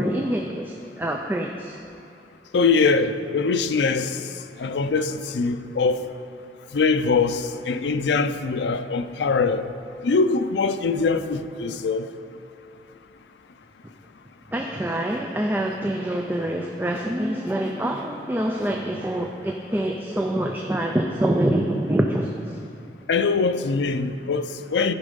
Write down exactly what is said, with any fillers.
in his uh, parents. So yeah, the richness and complexity of flavors in Indian food are unparalleled. Do you cook much Indian food yourself? I try. I have been to the re- recipes, but it often feels like it, will, it takes so much time and so many cooking choices. I know what you mean, but when